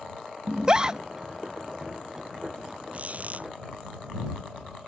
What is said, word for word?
(no speech)